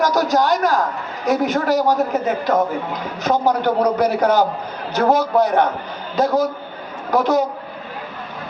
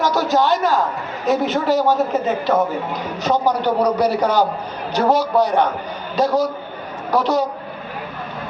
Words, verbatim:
তো যায় না, এই বিষয়টাই আমাদেরকে দেখতে হবে। সম্মানিত মুরব্বিয়ানে কেরাম, যুবক ভাইরা, দেখুন গত